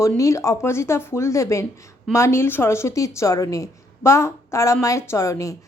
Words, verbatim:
ও নীল অপরাজিতা ফুল দেবেন মা নীল সরস্বতীর চরণে বা তারা মায়ের চরণে।